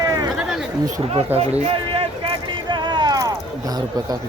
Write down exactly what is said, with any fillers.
वीस रुपये काकडी, दहा रुपये काकडी.